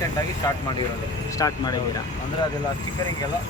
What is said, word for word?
ರೀಸೆಂಟಾಗಿ ಸ್ಟಾರ್ಟ್ ಮಾಡಿರೋದು ಸ್ಟಾರ್ಟ್ ಮಾಡಿದ್ದೀರಾ ಅಂದರೆ ಅದೆಲ್ಲ ಸ್ಟಿಕ್ಕರಿಂಗ್ ಎಲ್ಲ